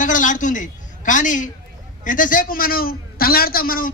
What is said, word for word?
తగడలాడుతుంది. కానీ ఎంతసేపు మనం తగలాడుతాం, మనం